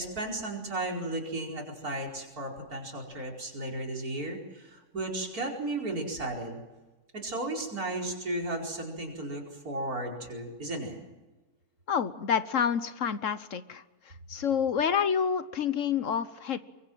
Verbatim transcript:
spent some time looking at the flights for potential trips later this year, which got me really excited. It's always nice to have something to look forward to, isn't it? Oh, that sounds fantastic. So, where are you thinking of heading?